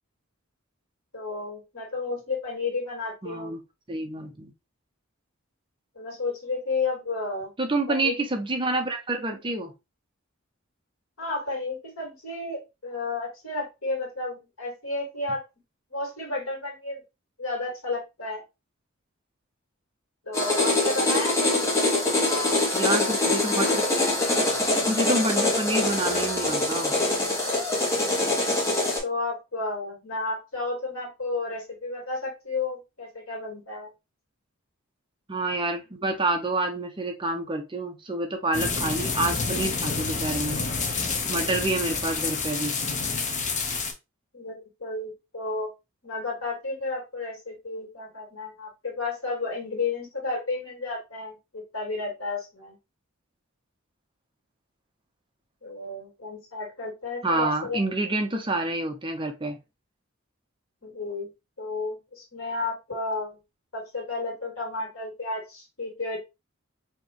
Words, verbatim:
तो मैं तो मोस्टली पनीर ही बनाती हूँ। हाँ सही बात है। तो मैं सोच रही थी अब अ, तो तुम पनीर की पनीर। सब्जी खाना प्रेफर करती हो? हाँ, पनीर की सब्जी अ, अच्छी लगती है, मतलब ऐसी है कि आप मोस्टली बटर पनीर ज्यादा अच्छा लगता है। तो आपने बनाया है कभी बटर पनीर? यार तो मुझे तो मटर मुझे तो मटर पनीर बनाना ही नहीं आता। तो आप अ, मैं आप चाहो तो मैं आपको रेसिपी बता सकती हूँ कैसे क्या बनता है। हाँ यार बता दो, आज मैं फिर एक काम करती हूँ, सुबह तो पालक खा ली, आज पनीर खा के दोपहर में। मटर भी है मेरे पास घर पे भी। बिल्कुल। तो मैं बताती हूँ फिर आपको रेसिपी क्या करना है। आपके पास सब इंग्रेडिएंट्स तो घर पे ही मिल जाते हैं जितना भी रहता है उसमें। तो हम स्टार्ट करते हैं फिर हाँ ऐसे। इंग्रेडिएंट तो सारे ही होते हैं घर पे। जी। तो इसमें आप अ, सबसे पहले तो टमाटर प्याज की